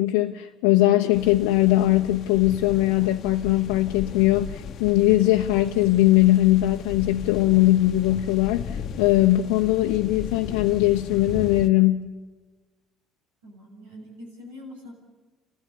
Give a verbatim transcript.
Çünkü özel şirketlerde artık pozisyon veya departman fark etmiyor. İngilizce herkes bilmeli. Hani zaten cepte olmalı gibi bakıyorlar. Ee, bu konuda da iyi değilsen kendini geliştirmeni öneririm. Tamam, yani İngilizcemi iyi ama